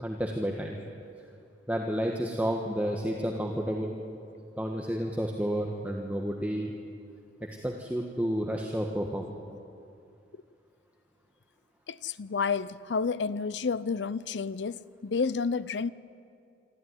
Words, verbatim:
untouched by time. Where the lights is soft, the seats are comfortable, conversations are slower, and nobody expects you to rush or perform. It's wild how the energy of the room changes based on the drink.